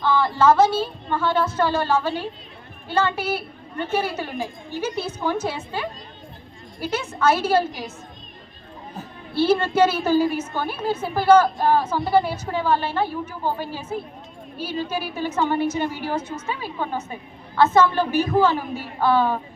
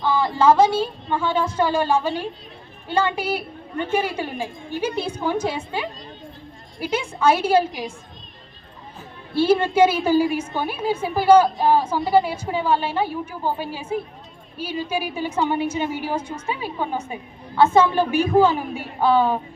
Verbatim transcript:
లవని, మహారాష్ట్రలో లవని, ఇలాంటి నృత్య రీతులు ఉన్నాయి. ఇవి తీసుకొని చేస్తే ఇట్ ఈస్ ఐడియల్ కేస్. ఈ నృత్య రీతుల్ని తీసుకొని మీరు సింపుల్గా సొంతగా నేర్చుకునే వాళ్ళైనా యూట్యూబ్ ఓపెన్ చేసి ఈ నృత్య రీతులకు సంబంధించిన వీడియోస్ చూస్తే మీకు కొన్ని వస్తాయి. అస్సాంలో బిహు అని ఉంది.